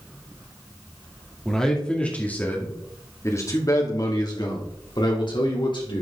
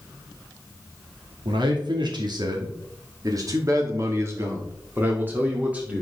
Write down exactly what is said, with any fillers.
When I had finished, he said, "It is too bad the money is gone, but I will tell you what to do.